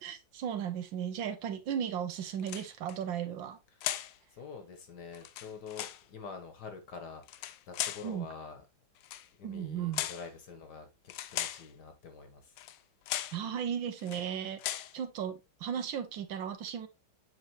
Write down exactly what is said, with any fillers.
そうなんですね。じゃあやっぱり海がおすすめですか、ドライブは。そうですね。ちょうど今の春から夏頃うん。はうん海でうん。ドライブするのが結構気持ちいいなって思います。ああ、いいですね。ちょっと話を聞いたら私も